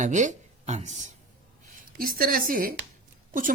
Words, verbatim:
नब्बे अंश। इस तरह से